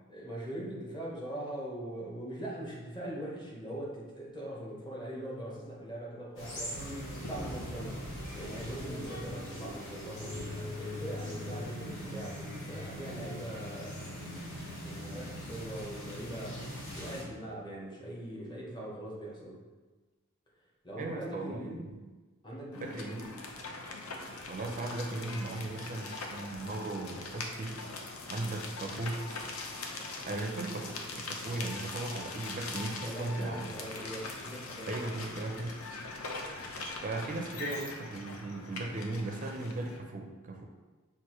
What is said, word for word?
مشهورين بالدفاع بصراحه و... ومش لا مش الدفاع الوحش اللي هو انت تقرف اللي تتفرج عليه اللي هو بيرصص لك اللعبه كده بتاع بتاع المنطقه يعني مش اي مش اي دفاع وخلاص بيحصل لو هو مستوعبين عندك لكن والله صعب لكن مثلا نورو تفكي عندك تفكير أنا تفكير تفكير يعني تفكير في بس مش تفكير أيوة تفكير ففي ناس كتير في الباب اليمين بس أنا بالنسبة لي كفو كفو